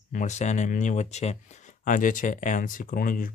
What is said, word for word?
મળશે અને એમની વચ્ચે આ જે છે એ આંશિક ઋણ